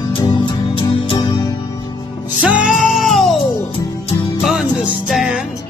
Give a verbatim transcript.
So understand